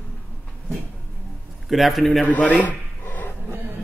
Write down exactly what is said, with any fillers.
Good afternoon, everybody.